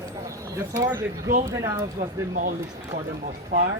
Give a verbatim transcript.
Before, the golden ounce was demolished for the most part.